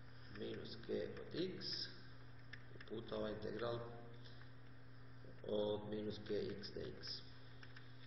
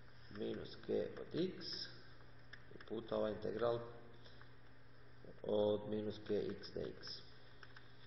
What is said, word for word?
minus g od x puta ovaj integral od minus gx dx.